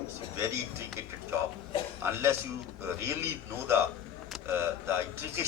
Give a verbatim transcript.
It's a very intricate job. Unless you uh, really know the uh, the intricacies